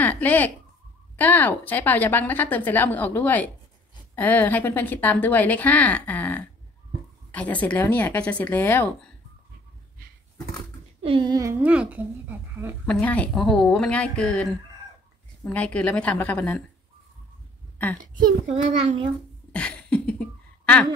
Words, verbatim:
เลขเก้าใช้เปล่าอย่าบังนะคะเติมเสร็จแล้วเอามือออกด้วยเออให้เพื่อนๆคิดตามด้วยเลขห้าอ่าใกล้จะเสร็จแล้วเนี่ยใกล้จะเสร็จแล้วอืมง่ายเกินแต่ท้ายมันง่ายโอ้โหมันง่ายเกินมันง่ายเกินแล้วไม่ทำแล้วค่ะวันนั้นอ่ะพิมพ์กำลังเร็วอ่ะ